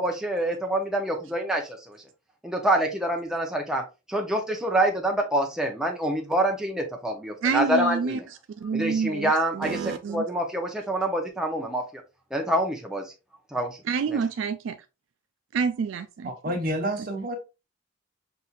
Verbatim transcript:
باشه احتمال میدم یاکوزایی نشسته باشه. این دو تا الکی دارن میزنن سر کم، چون جفتشون رأی دادن به قاسم. من امیدوارم که این اتفاق بیفته. نظر من اینه. میدونی چی میگم؟ اگه سپید تو بازی مافیا باشه احتمالاً بازی تمومه. مافیا یعنی تموم میشه بازی. تموم شد. علی متشکرم. از این لحظه آقا یه لحظه بود